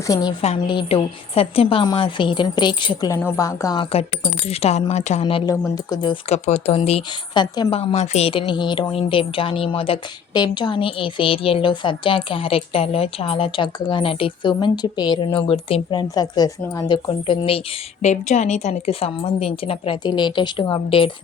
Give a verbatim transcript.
సినీ family two Satyabhama serial ప్రేక్షకులను బాగా ఆకట్టుకుంటూ star మా ఛానల్లో ముందుకు దూసుకుపోతుంది. Satyabhama serial heroine Debjani modak. డెబ్జానీ ఈ సీరియల్లో సత్య క్యారెక్టర్లో చాలా చక్కగా నటిస్తూ మంచి పేరును, గుర్తింపును, సక్సెస్ను అందుకుంటుంది. డెబ్జానీ తనకు సంబంధించిన ప్రతి లేటెస్ట్ అప్డేట్స్